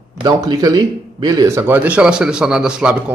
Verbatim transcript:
Dá um clique ali. Beleza. Agora deixa ela selecionada a Slab